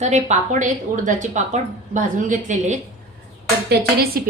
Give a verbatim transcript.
तर हे पापड आहेत, उडदाचे पापड भाजून घेतलेले आहेत. तर त्याची रेसिपी